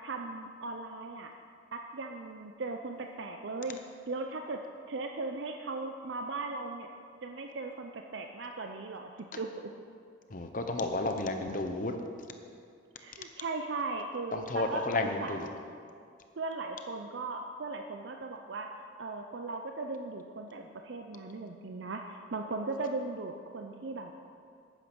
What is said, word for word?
ทำออนไลน์อ่ะตั๊กยังเจอคนแปลกๆเลยแล้วถ้าเกิดเธอเชิญให้เขามาบ้านเราเนี่ยจะไม่เจอคนแปลกๆมากกว่านี้หรอคิดดูโอ้ก็ต้องบอกว่าเรามีแรงดึงดูดใช่ใช่คือต้องโทษว่าแรงดึงดูดเพื่อนหลายคนก็เพื่อนหลายคนก็จะบอกว่าเออคนเราก็จะดึงดูดคนแต่ละประเทศมาไม่เหมือนกันนะบางคนก็จะดึงดูดคนที่แบบ